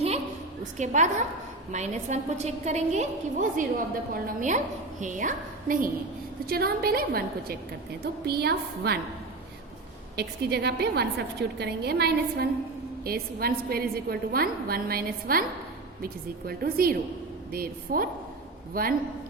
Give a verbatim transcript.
है। उसके बाद हम माइनस वन को चेक करेंगे कि वो जीरो ऑफ द पॉलिनोमियल है या नहीं है। तो चलो हम पहले वन को चेक करते हैं। तो पी ऑफ वन, एक्स की जगह पे वन सब्स्टिट्यूट करेंगे, minus one, S one square is equal to one, one minus one which is equal to zero, therefore one